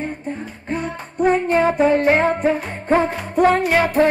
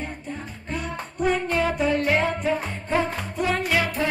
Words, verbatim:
Как планета лето, как планета